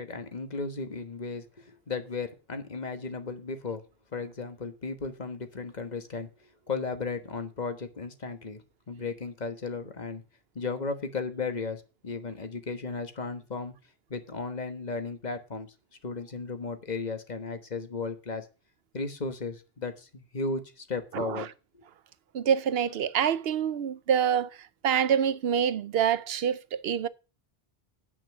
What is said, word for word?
and inclusive in ways that were unimaginable before. For example, people from different countries can collaborate on projects instantly, breaking cultural and geographical barriers. Even education has transformed with online learning platforms. Students in remote areas can access world class resources. That's huge step forward. Definitely. I think the pandemic made that shift even